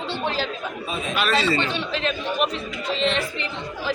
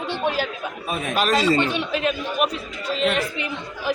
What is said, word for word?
কৰি দিবা কাৰণ অফিস এসপি